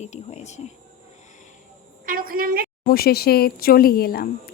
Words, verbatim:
Ready হয়েছে আর ওখানে আমরা অবশেষে চলে গেলাম।